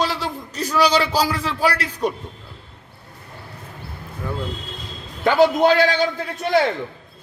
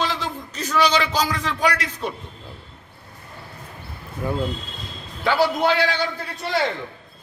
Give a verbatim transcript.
বলে তো কৃষ্ণনগরে কংগ্রেসের পলিটিক্স করতো, তারপর দু হাজার এগারো থেকে চলে এলো।